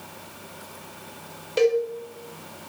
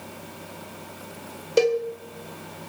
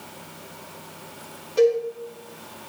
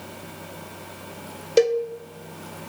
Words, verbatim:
(no speech)